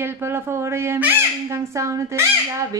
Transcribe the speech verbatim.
El por la favore e mi ingangsaune te